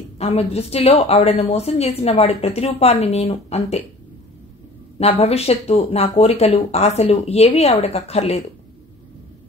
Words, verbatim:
ఆమె దృష్టిలో ఆవిడను మోసం చేసిన వాడి ప్రతిరూపాన్ని నేను, అంతే. నా భవిష్యత్తు, నా కోరికలు, ఆశలు ఏవీ ఆవిడకు అక్కర్లేదు.